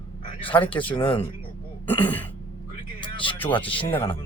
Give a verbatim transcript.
사리개수는 식초같이 신내가 납니다.